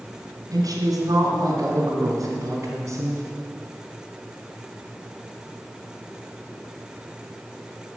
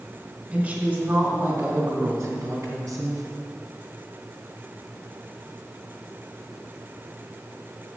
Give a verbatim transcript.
And she is not like other girls who love Trixie.